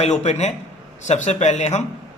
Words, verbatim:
File open है। सबसे पहले हम